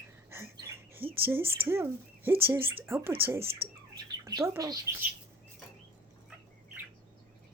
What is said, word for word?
He chased him. He chased, Opa chased Bobo.